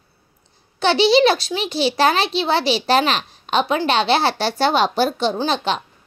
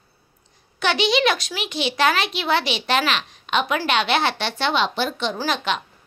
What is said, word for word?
कधीही लक्ष्मी घेताना किंवा देताना आपण डाव्या हाताचा वापर करू नका.